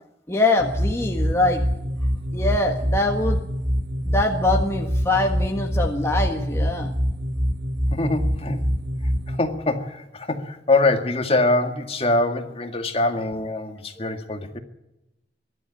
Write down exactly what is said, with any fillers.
Yeah, please. Like, yeah, that would that bought me five minutes of life. Yeah. All right, because uh, it's uh, win- winter's coming and it's very cold.